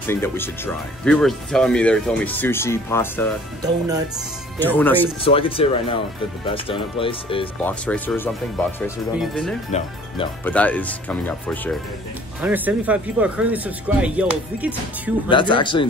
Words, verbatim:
thing that we should try. People were telling me, they were telling me sushi, pasta, donuts. Donuts. Crazy. So I could say right now that the best donut place is Box Racer or something. Box Racer donuts. Have you been there? No, no. But that is coming up for sure. one hundred seventy-five people are currently subscribed. Yo, if we get to two hundred. That's actually